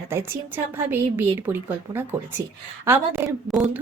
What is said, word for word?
তাই ছিমছাম ভাবে বিয়ের পরিকল্পনা করেছি। আমাদের বন্ধু